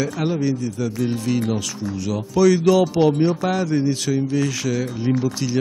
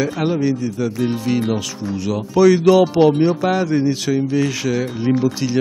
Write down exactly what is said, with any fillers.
alla vendita del vino sfuso. Poi dopo mio padre iniziò invece l'imbottigliamento